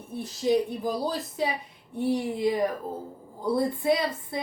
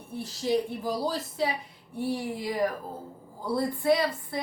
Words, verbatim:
і ще і волосся, і лице все.